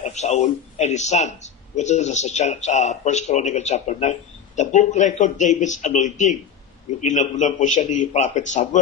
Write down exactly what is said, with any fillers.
of Saul and his sons, which is sa uh, First Chronicle chapter nine. The book record David's anointing. Yung inabunan po siya ni Prophet Samuel.